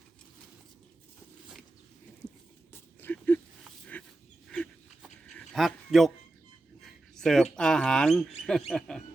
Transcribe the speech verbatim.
ผักหยกเสิร์ฟอาหาร